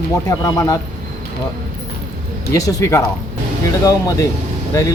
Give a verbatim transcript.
मोठ्या प्रमाणात यशस्वी करावा. केडगावमध्ये रॅली